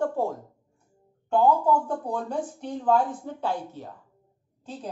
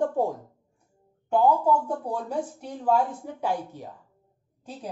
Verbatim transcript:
The pole, top of the पोल में steel wire इसने tie किया, ठीक है।